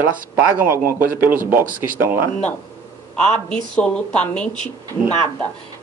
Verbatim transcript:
Elas pagam alguma coisa pelos boxes que estão lá? Não, absolutamente nada.